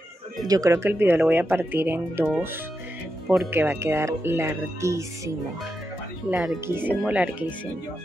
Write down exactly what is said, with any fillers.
Yo creo que el video lo voy a partir en dos porque va a quedar larguísimo, larguísimo, larguísimo.